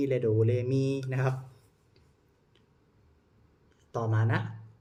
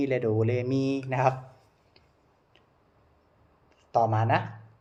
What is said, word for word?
เรโดเรมีนะครับต่อมานะ